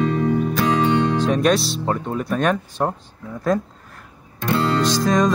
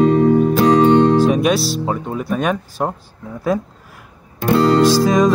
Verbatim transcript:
So yan guys, ulit-ulit na yan. So, natin. We're still